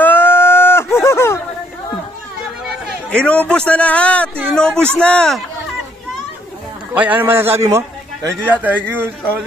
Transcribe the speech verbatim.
Inubos na lahat! Inubos na! Ay, ano masasabi mo? Thank you, thank you.